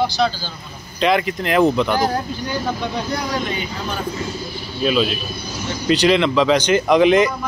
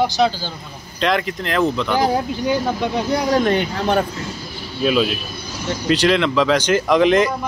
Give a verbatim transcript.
साठ हजार रुपये। टायर कितने हैं वो बता दो। पिछले नब्बे पैसे अगले ले हमारा। ये लो जी, पिछले नब्बे पैसे अगले